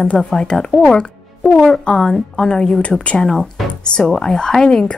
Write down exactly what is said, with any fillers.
exemplified dot org or on, on our YouTube channel. So I highly encourage